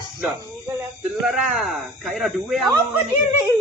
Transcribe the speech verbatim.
Lah, deler ah, gak ira duwe aku.